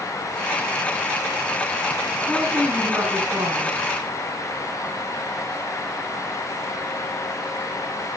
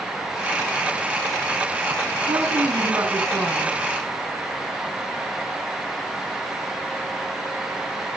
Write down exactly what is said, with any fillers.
How can you do that with phone?